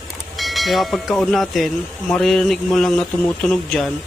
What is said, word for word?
Kaya pagka-on natin, maririnig mo lang na tumutunog dyan.